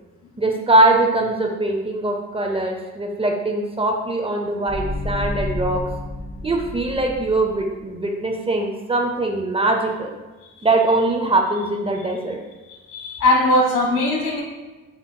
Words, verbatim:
The sky becomes a painting of colors, reflecting softly on the white sand and rocks. You feel like you are wit- witnessing something magical that only happens in the desert. And what's amazing